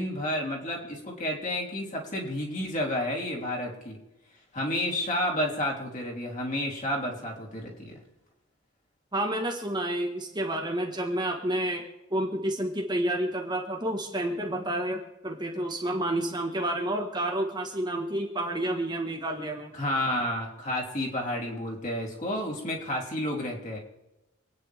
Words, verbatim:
दिन भर मतलब इसको कहते हैं कि सबसे भीगी जगह है ये भारत की, हमेशा बरसात होती रहती है, हमेशा बरसात होती रहती है। हाँ मैंने सुना है इसके बारे में, जब मैं अपने कंपटीशन की तैयारी कर रहा था तो उस टाइम पे बताया करते थे उसमें मानिसराम के बारे में, और गारो खासी नाम की पहाड़ियां भी हैं मेघालय में। हाँ खासी पहाड़ी बोलते हैं इसको, उसमें खासी लोग रहते हैं।